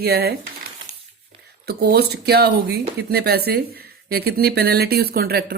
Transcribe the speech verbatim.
किया है तो कॉस्ट क्या होगी, कितने पैसे या कितनी पेनल्टी उस कॉन्ट्रैक्टर